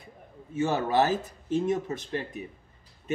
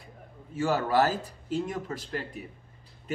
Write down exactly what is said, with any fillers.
you are right in your perspective.